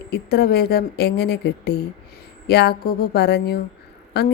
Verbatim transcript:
ഇത്ര വേഗം എങ്ങനെ കിട്ടി? യാക്കോബ് പറഞ്ഞു,